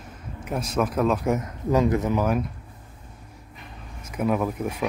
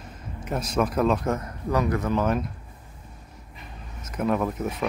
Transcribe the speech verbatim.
gas locker locker, longer than mine. Let's go and have a look at the front.